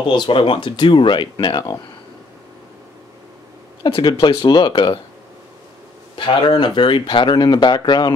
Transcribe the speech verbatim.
is what I want to do right now. That's a good place to look. A pattern, a varied pattern in the background.